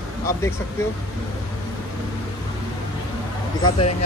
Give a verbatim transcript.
आप देख सकते हो, दिखाते रहेंगे